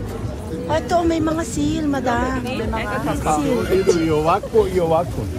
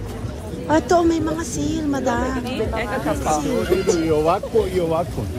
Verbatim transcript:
Ito, may mga seal, madam. Seal.